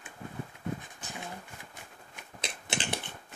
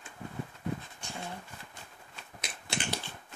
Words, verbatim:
Okay.